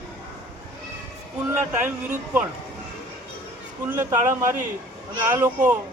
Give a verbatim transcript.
સ્કૂલના ટાઈમ વિરુદ્ધ પણ સ્કૂલને તાળા મારી અને આ લોકો